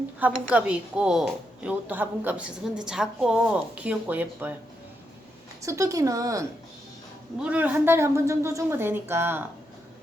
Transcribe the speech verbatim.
화분값이 있고 요것도 화분값이 있어서 근데 작고 귀엽고 예뻐요. 스투키는 물을 한 달에 한 번 정도 주면 되니까